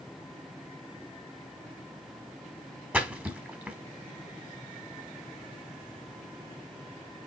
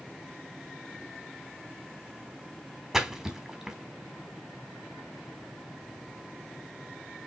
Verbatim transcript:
(no speech)